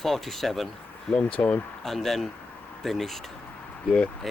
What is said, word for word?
forty-seven. Long time. And then finished. Yeah.